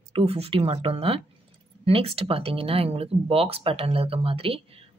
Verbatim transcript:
Two fifty மட்டும்தான். Next பார்த்தீங்கன்னா உங்களுக்கு பாக்ஸ் பேட்டர்னில் இருக்க மாதிரி